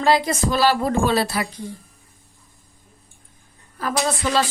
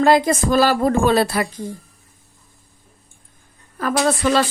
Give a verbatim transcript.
আমরা একে ছোলা বুট বলে থাকি। আবারও ছোলা